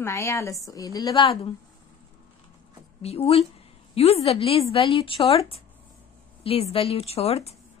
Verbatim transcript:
معايا على السؤال اللي بعده. بيقول use the place value chart place value chart